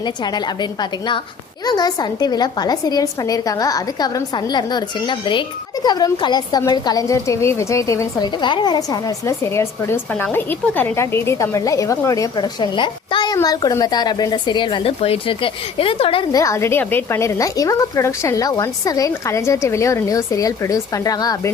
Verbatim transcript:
என்ன சேனல் அப்படின்னு பார்த்தீங்கன்னா இவங்க சன் டிவியில் பல சீரியல்ஸ் பண்ணியிருக்காங்க. அதுக்கப்புறம் சன்ல இருந்து ஒரு சின்ன பிரேக், அதுக்கப்புறம் கலர்ஸ் தமிழ், கலைஞர் டிவி, விஜய் டிவின்னு சொல்லிட்டு வேற வேற சேனல்ஸ்ல சீரியல்ஸ் ப்ரொடியூஸ் பண்ணாங்க. இப்போ கரண்டா டிடி தமிழ்ல இவங்களுடைய ப்ரொடக்ஷன்ல தாயம்மாள் குடும்பத்தார் அப்படின்ற சீரியல் வந்து போயிட்டு இருக்கு. இதை தொடர்ந்து ஆல்ரெடி அப்டேட் பண்ணியிருந்தேன், இவங்க ப்ரொடக்ஷன்ல ஒன்ஸ் அகைன் கலைஞர் டிவிலேயே ஒரு நியூ சீரியல் ப்ரொடியூஸ் பண்றாங்க அப்படின்னு